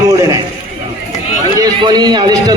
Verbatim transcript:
పని చేసుకొని అరిష్ట